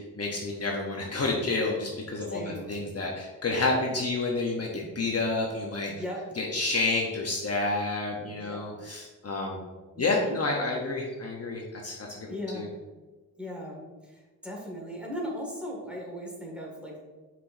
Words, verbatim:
It makes me never wanna go to jail just because of all the Same. things that could happen to you in there. You might get beat up, you might Yep. get shanked or stabbed, you Yep. know? Um, yeah, no, I I agree, I agree. That's that's a good one Yeah. too. Yeah. Definitely, and then also, I always think of, like